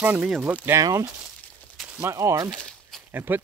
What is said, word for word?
front of me and look down my arm and put